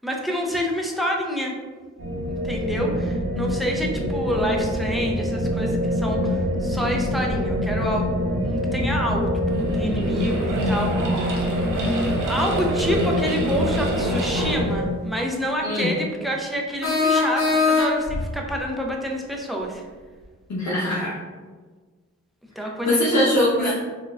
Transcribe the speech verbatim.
Mas que não seja uma historinha, entendeu? Não seja tipo Life Strange, essas coisas que são só historinha. Eu quero algo que tenha algo, tipo, não tem inimigo e tal. Algo tipo aquele Ghost of Tsushima, mas não aquele, hum. porque eu achei aquele muito chato, toda hora você tem que ficar parando pra bater nas pessoas. Então, a coisa Você já jogou, né?